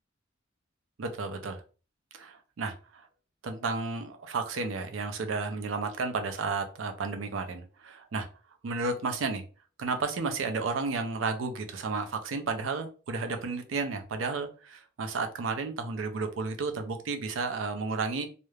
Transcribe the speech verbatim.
Betul betul. Nah, tentang vaksin ya, yang sudah menyelamatkan pada saat, eee, pandemi kemarin. Nah, menurut Masnya nih, kenapa sih masih ada orang yang ragu gitu sama vaksin padahal udah ada penelitiannya? Padahal, eee, saat kemarin tahun dua ribu dua puluh itu terbukti bisa, eee, mengurangi